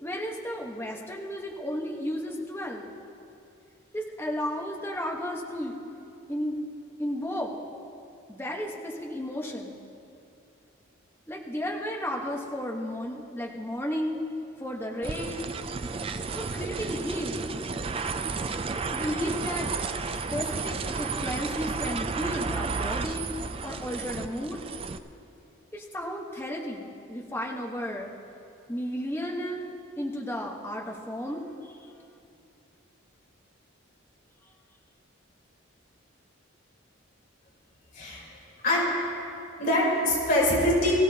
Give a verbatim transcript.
whereas the Western music only uses twelve. This allows the ragas to in, invoke very specific emotion. Like there were ragas for mon like morning, for the rain, for creating heat. Believe that specific frequencies can heal our body or alter the mood. It's sound therapy refined over million into the art of form. And that specificity